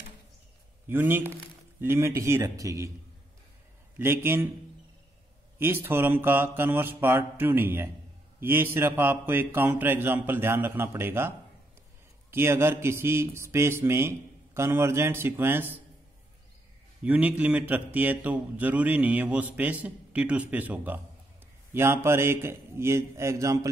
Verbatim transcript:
Unique limit ही रखेगी, लेकिन इस थ्योरम का कन्वर्स पार्ट ट्रू नहीं है। ये सिर्फ आपको एक काउंटर एग्जांपल ध्यान रखना पड़ेगा कि अगर किसी स्पेस में कन्वर्जेंट सीक्वेंस यूनिक लिमिट रखती है तो ज़रूरी नहीं है वो स्पेस टी टू स्पेस होगा। यहाँ पर एक ये एग्जांपल